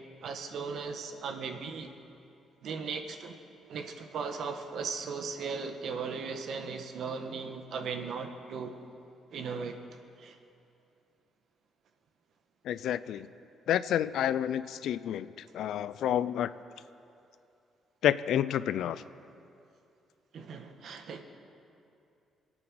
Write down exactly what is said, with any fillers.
a slowness or maybe the next next pass of a social evaluation is learning uh, when not to innovate. Exactly. That's an ironic statement uh, from a tech entrepreneur.